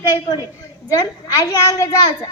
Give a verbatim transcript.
કઈ કરી જન આજે આંગે જાવ